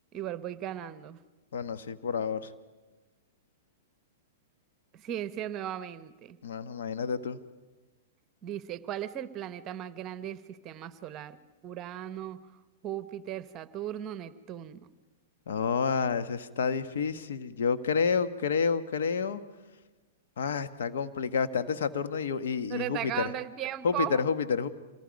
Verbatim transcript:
Igual voy ganando. Bueno, sí, por ahora. Ciencia nuevamente. Bueno, imagínate tú. Dice, ¿cuál es el planeta más grande del sistema solar? Urano, Júpiter, Saturno, Neptuno. Oh, eso está difícil. Yo creo, creo, creo. Ah, está complicado. Está entre Saturno y, y- No y te está acabando Júpiter. el tiempo. Júpiter, Júpiter, Júpiter.